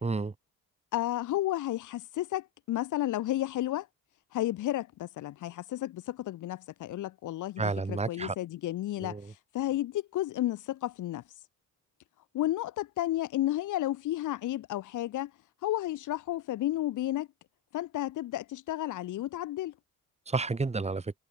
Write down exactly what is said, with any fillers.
إمم. آآ هو هيحسّسك مثلًا لو هي حلوة، هيبهرك مثلًا، هيحسّسك بثقتك بنَفْسك، هيقول لك والله دي فعلًا فكرة معاكِ حق. كويسة، دي جميلة، إمم. فهيدّيك جزء من الثقة في النَفْس. والنقطة التانية إن هي لو فيها عيب أو حاجة، هو هيشرحه فبينه وبينك، فأنت هتبدأ تشتغل عليه وتعدّله. صح جدًا على فكرة.